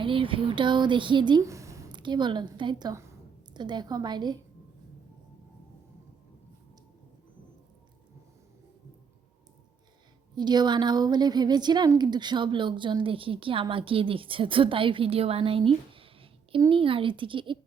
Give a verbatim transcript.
বাইরের ভিউটাও দেখিয়ে দিই, কি বলো, তাই তো? তো দেখো বাইরে ভিডিও বানাবো বলে ভেবেছিলাম, কিন্তু সব লোকজন দেখি কি আমাকেই দেখছে, তো তাই ভিডিও বানাইনি। এমনি গাড়ি থেকে